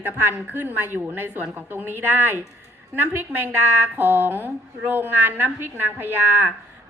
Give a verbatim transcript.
ผลิตภัณฑ์ขึ้นมาอยู่ในส่วนของตรงนี้ได้น้ำพริกแมงดาของโรงงานน้ำพริกนางพญา